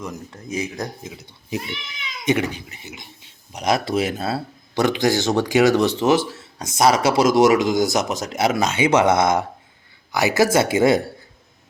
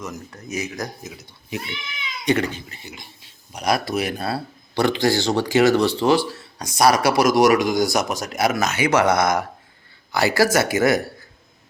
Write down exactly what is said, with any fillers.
दोन मिनटं ये इकडं इकडे तो इकडे इकडे इकडे इकडे मला तू आहे ना परत तू त्याच्यासोबत खेळत बसतोस आणि सारखा परत ओरडतो त्या सापासाठी. अरे नाही बाळा ऐकत जा की र.